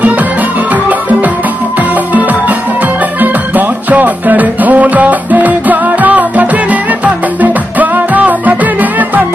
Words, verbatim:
बादशाह